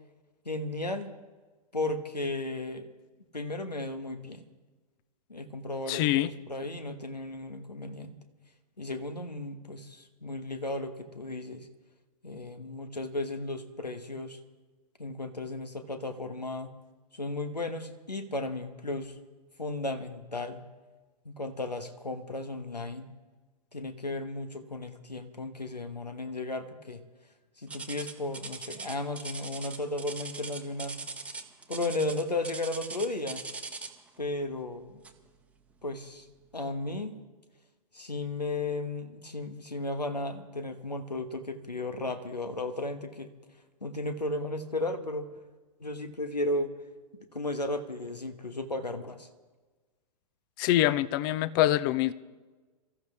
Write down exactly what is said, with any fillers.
Genial, porque primero me ha ido muy bien. He comprado varias cosas Sí, por ahí y no he tenido ningún inconveniente. Y segundo, mm, pues muy ligado a lo que tú dices. Eh, muchas veces los precios que encuentras en esta plataforma son muy buenos y para mí un plus fundamental en cuanto a las compras online tiene que ver mucho con el tiempo en que se demoran en llegar, porque si tú pides por, no sé, Amazon o una plataforma internacional, por lo general no te va a llegar al otro día, pero pues a mí sí me, sí, sí me afana tener como el producto que pido rápido. Habrá otra gente que no tiene problema en esperar, pero yo sí prefiero como esa rapidez, incluso pagar más. sí, a mí también me pasa lo mismo.